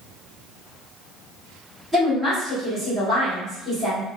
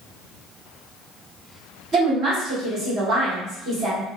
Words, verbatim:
Then we must take you to see the lions, he said.